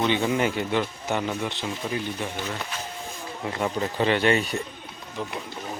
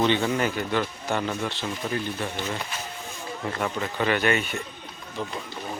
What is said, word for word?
પૂરી કરી નાખી, તારના દર્શન કરી લીધા. હવે આપણે ઘરે જઈએ. ભગવાન